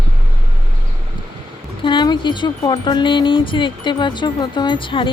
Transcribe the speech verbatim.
এখানে আমি কিছু পটল নিয়ে নিয়েছি, দেখতে পাচ্ছ। প্রথমে ছাড়িয়ে